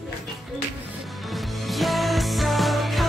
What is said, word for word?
(no speech)